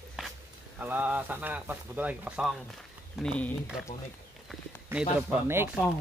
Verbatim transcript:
Kalau sana pas kebetulan lagi kosong. Nih hidroponik. Ini hidroponik.